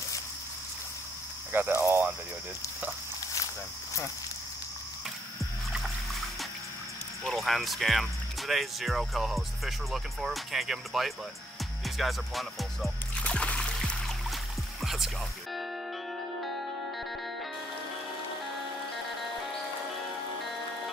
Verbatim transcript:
I got that all on video, dude. Little hen scam. Today's zero co-host. The fish we're looking for, we can't get them to bite, but these guys are plentiful, so let's go, dude.